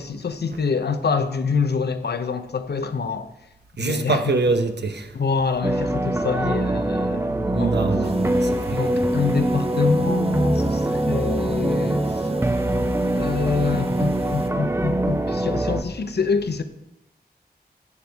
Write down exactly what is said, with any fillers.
si- sauf si c'est un stage d'une d'une journée, par exemple, ça peut être marrant. Juste Mais par curiosité. voilà, mais faire ça toute sa vie. euh, Non, non, c'est pas. Donc, un département, ce serait. euh, sci- Scientifique, c'est eux qui se